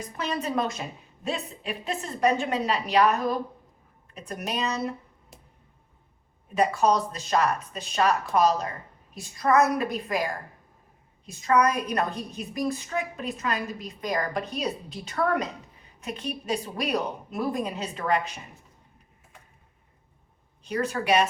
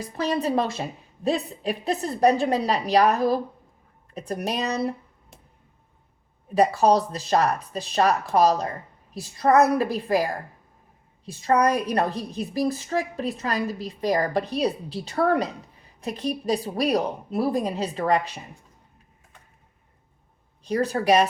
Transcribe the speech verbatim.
There's plans in motion. This, if this is Benjamin Netanyahu, it's a man that calls the shots, the shot caller. He's trying to be fair. He's trying, you know, he, he's being strict, but he's trying to be fair. But he is determined to keep this wheel moving in his direction. Here's her guess.